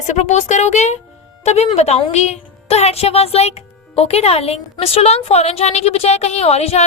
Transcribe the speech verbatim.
कैसे प्रपोज करोगे? तभी मैं बताऊंगी। तो head chef was like, okay darling. Mister long फौरन जाने की बजाय कहीं और ही जा